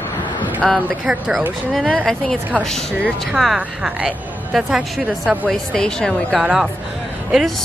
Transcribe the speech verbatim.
um, the character ocean in it. I think it's called 什刹海. That's actually the subway station we got off. It is